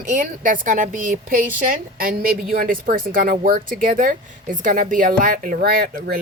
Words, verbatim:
in that's gonna be patient, and maybe you and this person gonna work together. It's gonna be a lot